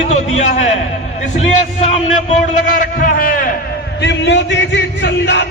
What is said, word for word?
तो दिया है, इसलिए सामने बोर्ड लगा रखा है कि मोदी जी चंदा